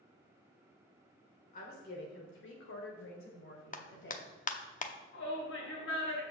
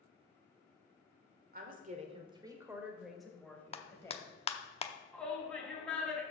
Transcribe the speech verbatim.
I was giving him three-quarter grains of morphine a day. Oh, the humanity!